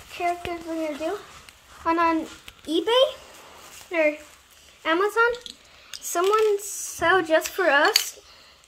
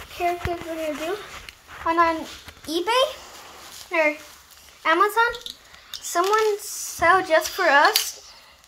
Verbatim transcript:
characters when you're due. And on eBay or Amazon, someone sell just for us